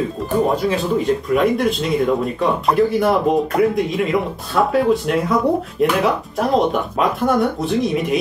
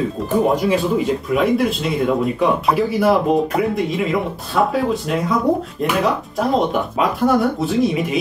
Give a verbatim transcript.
있고, 그 와중에서도 이제 블라인드로 진행이 되다 보니까 가격이나 뭐 브랜드 이름 이런 거 다 빼고 진행하고 얘네가 짱 먹었다, 맛 하나는 보증이 이미 돼